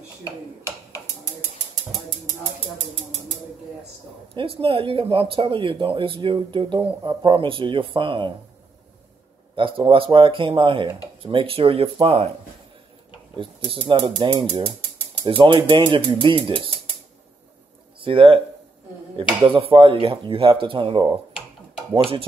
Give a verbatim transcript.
assure you, I, I do not ever want another gas stove. It's not. You, I'm telling you, don't. It's you. Don't. I promise you, you're fine. That's the. That's why I came out here, to make sure you're fine. It's, this is not a danger. There's only danger if you leave this. See that? Mm-hmm. If it doesn't fire, you have you have to turn it off. Once you turn